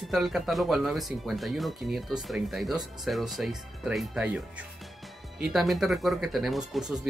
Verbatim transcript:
visitar el catálogo al nueve cinco uno, cinco tres dos, cero seis tres ocho. Y también te recuerdo que tenemos cursos